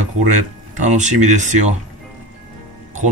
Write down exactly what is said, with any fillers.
これ楽しみですよ。